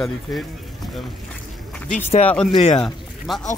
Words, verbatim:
Realitäten. Ähm, Dichter und näher. Auch